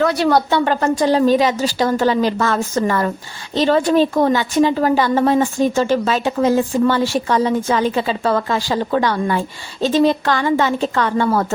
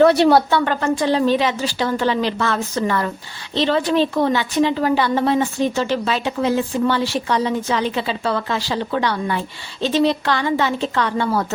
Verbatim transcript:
రోజు మొత్తం ప్రపంచంలో మీరే అదృష్టవంతులని మీరు భావిస్తున్నారు. ఈరోజు మీకు నచ్చినటువంటి అందమైన స్త్రీతోటి బయటకు వెళ్ళి సినిమాలు షికార్లని జాలీగా గడిపే అవకాశాలు కూడా ఉన్నాయి. ఇది మీ యొక్క ఆనందానికి కారణమవుతుంది.